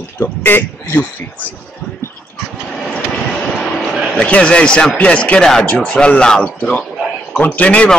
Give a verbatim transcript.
e gli Uffizi. La chiesa di San Pier Scheraggio, fra l'altro, conteneva